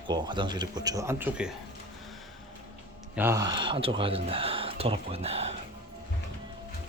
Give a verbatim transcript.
있고 화장실 있고 저 안쪽에 야 안쪽 가야 된다. 돌아보겠네.